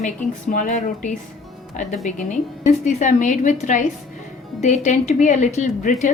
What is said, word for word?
making smaller rotis at the beginning. Since these are made with rice, they tend to be a little brittle.